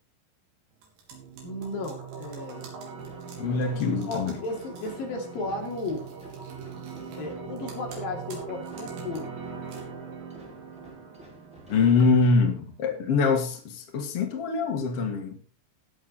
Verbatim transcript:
Não. É... Molequinho. Ó, esse, esse vestuário. É, um dos materiais que ele pode ser. Hum. É, né, o, o cinto mulher usa também.